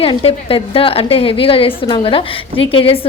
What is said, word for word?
అంటే పెద్ద అంటే హెవీగా చేస్తున్నాం కదా, త్రీ కేజెస్